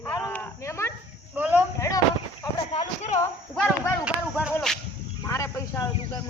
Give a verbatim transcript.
સારું મહેમાન બોલો હેડો આપણે ચાલુ કરો ઉભા રહો ઉભા રહો ઉભા રહો બોલો મારે પૈસા આવે તું